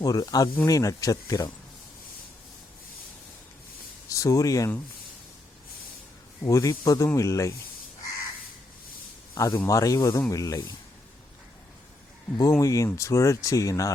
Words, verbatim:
ஒரு அக்னி நட்சத்திரம். சூரியன் உதிப்பதும் இல்லை, அது மறைவதும் இல்லை. பூமியின் சுழற்சியினால்